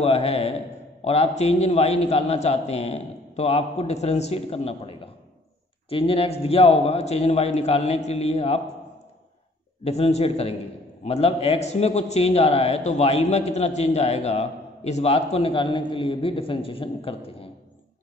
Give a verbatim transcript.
हुआ है और आप चेंज इन वाई निकालना चाहते हैं तो आपको डिफरेंशिएट करना पड़ेगा। चेंज इन एक्स दिया होगा, चेंज इन वाई निकालने के लिए आप डिफरेंशिएट करेंगे। मतलब एक्स में कुछ चेंज आ रहा है तो वाई में कितना चेंज आएगा, इस बात को निकालने के लिए भी डिफरेंशिएशन करते हैं।